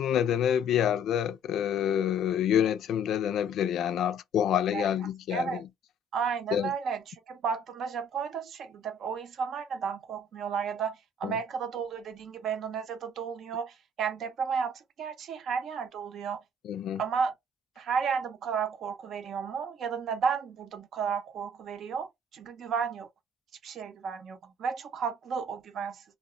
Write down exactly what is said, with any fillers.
nedeni bir yerde e, yönetimde denebilir yani artık bu hale geldik yani. Evet. Aynen evet. öyle. Çünkü baktığında Japonya'da sürekli de o insanlar neden korkmuyorlar ya da Amerika'da da oluyor dediğin gibi Endonezya'da da oluyor. Yani deprem hayatının gerçeği her yerde oluyor. Hı hı. Ama her yerde bu kadar korku veriyor mu? Ya da neden burada bu kadar korku veriyor? Çünkü güven yok. Hiçbir şeye güven yok. Ve çok haklı o güvensiz